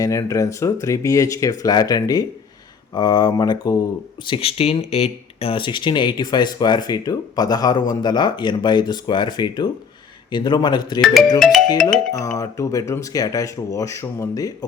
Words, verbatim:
Main entrance three BHK flat అండి. మనకు sixteen eight sixteen eighty five square feet, పదహారు వందల ఎనభై ఐదు స్క్వేర్ ఫీటు. ఇందులో మనకు త్రీ బెడ్రూమ్స్కి టూ బెడ్రూమ్స్కి అటాచ్డ్ వాష్రూమ్ ఉంది.